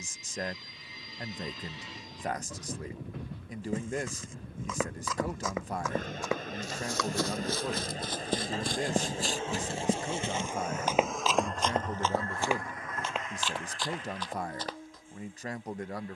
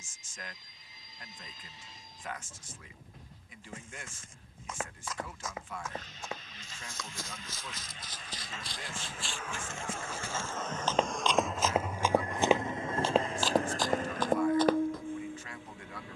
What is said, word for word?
set and vacant, fast asleep. In doing this, he set his coat on fire, and trampled it underfoot. In doing this, he set his coat on fire, and trampled it underfoot. He set his coat on fire, when he trampled it underfoot.